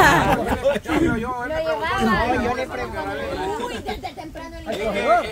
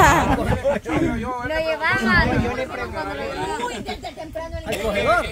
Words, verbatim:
Yo le pregunto. Uy, desde temprano.